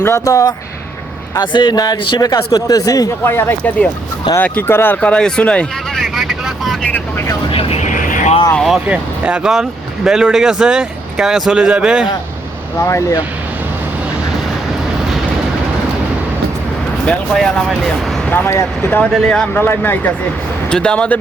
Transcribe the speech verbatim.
আমরা তো আছি নাইট শিফটে কাজ করতেছি, হ্যাঁ কি করার করা কিছু নাই। ওকে এখন বেল উঠে গেছে, কেন চলে যাবে। বেল কয়া নামাই লিয়া নামাই কিতা দিলে আমরা লাইভ আইতাছি যদি আমাদের